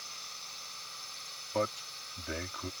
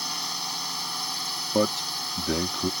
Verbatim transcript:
but they could